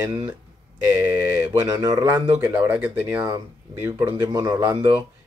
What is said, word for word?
en, eh, bueno, en Orlando, que la verdad que tenía, viví por un tiempo en Orlando